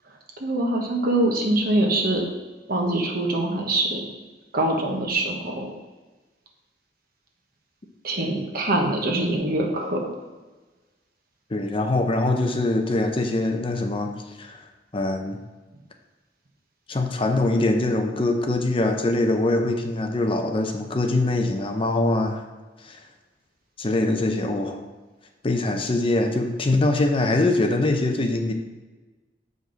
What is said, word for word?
对，我好像歌舞青春也是忘记初中还是高中的时候听看的，就是音乐课。对，然后然后就是对啊，这些那什么，嗯、像传统一点这种歌歌剧啊之类的，我也会听啊，就老的什么歌剧魅影啊、猫啊之类的这些哦，悲惨世界就听到现在还是觉得那些最经典。